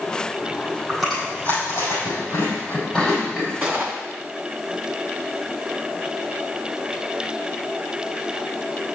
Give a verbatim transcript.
(no speech)